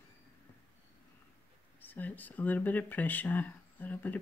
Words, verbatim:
So it's a little bit of pressure, a little bit of